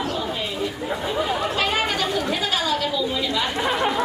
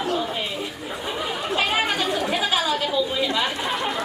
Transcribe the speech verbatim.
โอเคไม่น่าจะถึงเทศกาลลอยกระทงเลยเห็นปะ